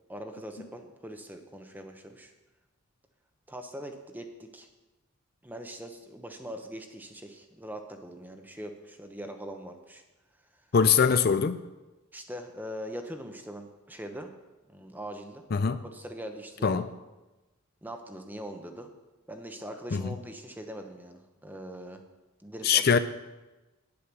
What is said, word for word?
Araba kazası yapan polisle konuşmaya başlamış. Hastaneye gittik ettik. Ben işte başım ağrısı geçtiği için şey rahat takıldım yani bir şey yokmuş. Öyle yara falan varmış. Polisler ne sordu? İşte e, yatıyordum işte ben şeyde acilde. Hı hı. Polisler geldi işte. Tamam. Ne yaptınız niye oldu dedi. Ben de işte arkadaşım olduğu için şey demedim yani. E, Şikayet